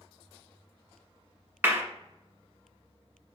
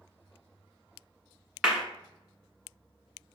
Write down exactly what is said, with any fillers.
(no speech)